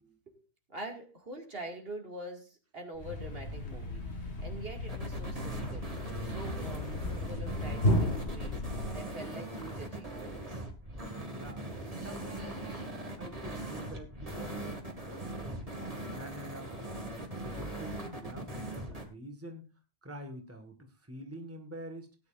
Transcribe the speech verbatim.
Our whole childhood was an overdramatic movie, and yet it was so simple, so warm, full of tiny mysteries that felt like huge achievements. Yeah, without them, I would go back to watching Banana because I would laugh at the reason, cry without feeling embarrassed.